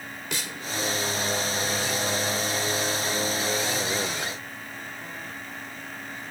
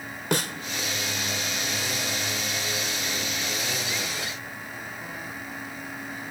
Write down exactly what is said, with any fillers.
(no speech)